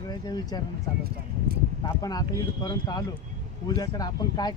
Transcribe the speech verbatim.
सगळ्याच्या विचारानं चालवतात. आपण आता इथपर्यंत आलो, उद्याकडे आपण काय